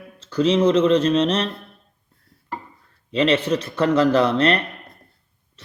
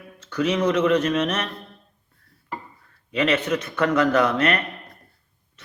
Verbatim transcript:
그림으로 그려주면은 얘는 x로 두 칸 간 다음에